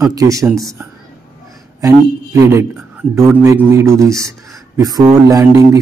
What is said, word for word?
occasions and pleaded, "Don't make me do this." Before landing the